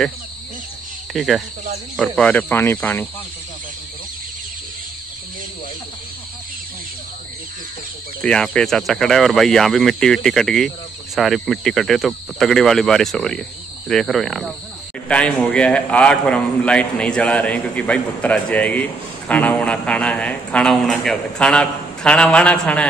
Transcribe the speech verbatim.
ठीक है, और पारे पानी पानी। तो यहाँ पे चाचा खड़ा है और भाई यहाँ भी मिट्टी विट्टी कट गई, सारी मिट्टी कटे तो तगड़ी वाली बारिश हो रही है, देख रहे हो। यहाँ पे टाइम हो गया है आठ और हम लाइट नहीं जला रहे हैं क्योंकि भाई भुत्तर आ जाएगी। खाना वाना खाना है, खाना वाना क्या होता है, खाना खाना वाना खाना है।